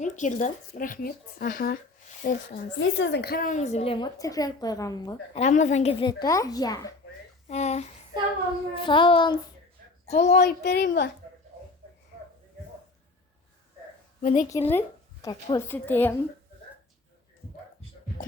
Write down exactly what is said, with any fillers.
Yıldım, rahmet. Aha. Versanız. Men sizin kanalınızı bileyim, tekrar koyğanım bu. Ramazan Gazet var? Ya. Ee, sağ olun. Sağ olun. Kol koyup vereyim mi? Bu ne kirli? Как вот с этим.